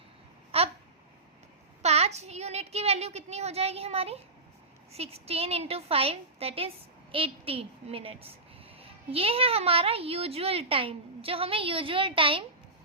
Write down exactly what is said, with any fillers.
अब पाँच यूनिट की वैल्यू कितनी हो जाएगी हमारी, sixteen into five that is eighty minutes. ये है हमारा यूजुअल टाइम, जो हमें यूजुअल टाइम